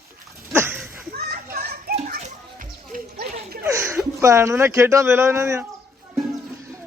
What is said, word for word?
ਭੈਣ ਨੇ ਖੇਡਾਂ ਦੇ ਲਓ ਇਹਨਾਂ ਦੀਆਂ।